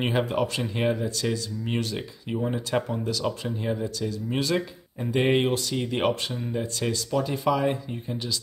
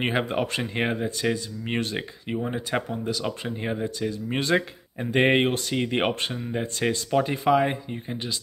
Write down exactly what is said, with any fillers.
You have the option here that says music. You want to tap on this option here that says music, and there you'll see the option that says Spotify. You can just